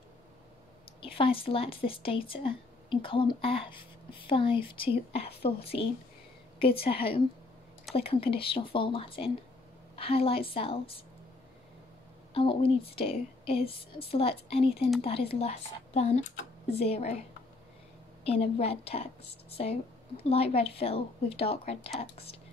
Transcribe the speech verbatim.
If I select this data in column F five to F fourteen, go to Home, click on Conditional Formatting, highlight cells, and what we need to do is select anything that is less than zero in a red text. So light red fill with dark red text.